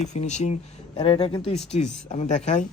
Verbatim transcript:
finishing এর এটা কিন্তু স্টিচ আমি দেখাই